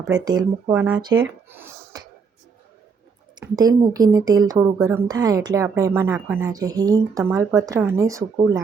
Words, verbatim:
આપણે તેલ મૂકવાના છે। તેલ મૂકીને તેલ થોડું ગરમ થાય એટલે આપણે એમાં નાખવાના છે હિંગ, તમાલપત્ર અને સૂકું લાલ